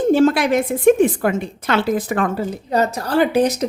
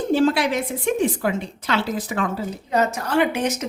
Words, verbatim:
నిమ్మకాయ వేసేసి తీసుకోండి, చాలా టేస్ట్గా ఉంటుంది. చాలా టేస్ట్